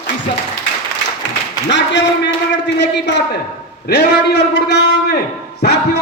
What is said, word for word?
न केवल मेहनत जिले की बात है, रेवाड़ी और गुड़गांव में साथियों